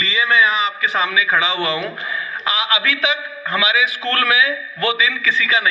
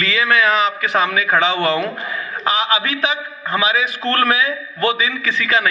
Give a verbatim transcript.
लिए मैं यहाँ आपके सामने खड़ा हुआ हूँ। अभी तक हमारे स्कूल में वो दिन किसी का नहीं